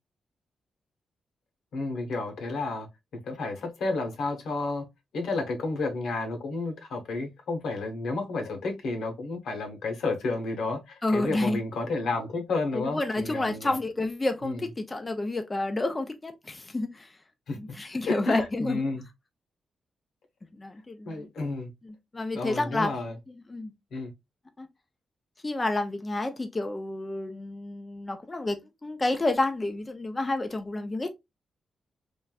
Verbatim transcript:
Ừm, mình hiểu. Thế là mình sẽ phải sắp xếp làm sao cho ít nhất là cái công việc nhà nó cũng hợp với không phải là nếu mà không phải sở thích thì nó cũng phải là một cái sở trường gì đó, cái Ừ, việc mà đấy. mình có thể làm thích hơn, Đấy, đúng đúng không? rồi, nói Mình chung hiểu, là mình trong hiểu. những cái việc không thích Ừm. thì chọn ra cái việc, ờ, đỡ không thích nhất. Kiểu vậy. Ừm. Đó, thì Vậy ừm, ừm, và mình thấy rồi, rằng nhưng là mà ừm, ừm. a, khi mà làm việc nhà ấy thì, kiểu, nó cũng là một cái, cái thời gian để ví dụ nếu mà hai vợ chồng cùng làm việc ấy.